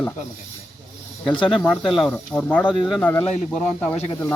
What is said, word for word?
ಕೆಲಸನೇ ಮಾಡ್ತಾ ಇಲ್ಲ ಅವರು ಅವ್ರು ಮಾಡೋದಿದ್ರೆ ನಾವೆಲ್ಲ ಇಲ್ಲಿ ಬರುವಂಥ ಅವಶ್ಯಕತೆ ಇಲ್ಲ.